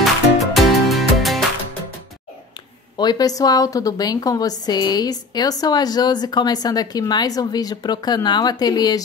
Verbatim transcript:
Oi pessoal, tudo bem com vocês? Eu sou a Josi, começando aqui mais um vídeo pro canal Ateliê